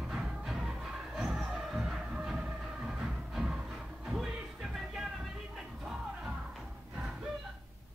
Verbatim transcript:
(no speech)